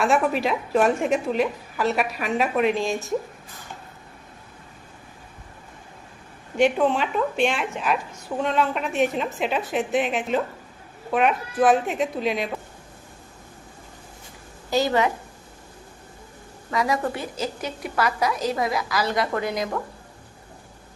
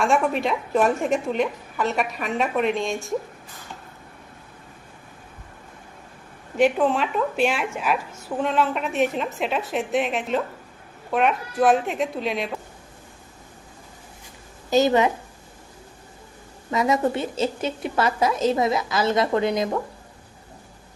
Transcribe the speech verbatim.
বাঁধাকপিটা জল থেকে তুলে হালকা ঠান্ডা করে নিয়েছি। যে টমেটো পেঁয়াজ আর শুকনো লঙ্কাটা দিয়েছিলাম সেটা সেদ্ধ হয়ে গেছিল, ওরা জল থেকে তুলে নেব। এইবার বাঁধাকপির একটি একটি পাতা এইভাবে আলগা করে নেব।